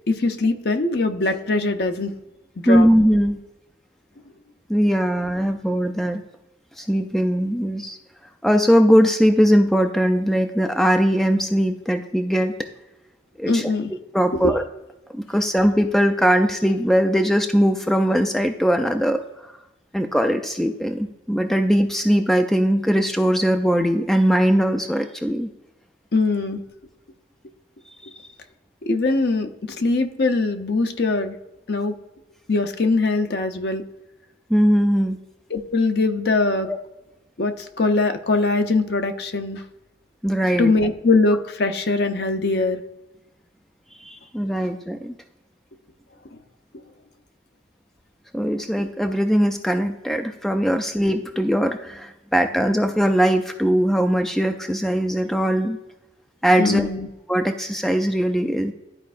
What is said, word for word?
If you sleep well, your blood pressure doesn't drop. Mm-hmm. Yeah, I have heard that sleeping is also a good sleep is important, like the R E M sleep that we get. It should be Mm-mm. proper because some people can't sleep well. They just move from one side to another and call it sleeping. But a deep sleep, I think, restores your body and mind also, actually. Mm. Even sleep will boost your now your skin health as well. Mm-hmm. It will give the what's colla- collagen production to Right, make you look fresher and healthier. right, right. So it's like everything is connected from your sleep to your patterns of your life to how much you exercise. It all adds up to Mm. what exercise really is.